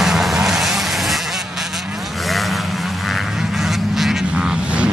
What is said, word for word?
(no speech)